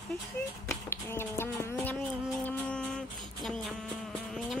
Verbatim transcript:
Nhum nhum nhum nhum nhum nhum nhum.